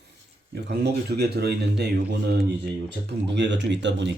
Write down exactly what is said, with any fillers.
요 강목이 두 개 들어있는데 요거는 이제 요 제품 무게가 좀 있다 보니까